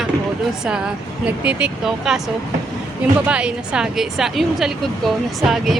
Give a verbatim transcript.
Ako doon sa nagtitiktok, kaso yung babae nasagi, sa, yung sa likod ko nasagi